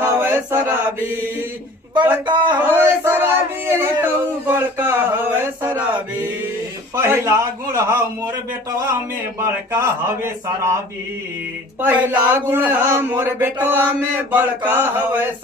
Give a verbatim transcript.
हवे शराबी बड़का हवे शराबी तो बड़का हवे शराबी पहला गुण है मोर बेटवा में बड़का हवे शराबी पहला गुण है मोर बेटवा में बड़का हवे